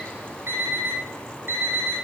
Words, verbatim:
(no speech)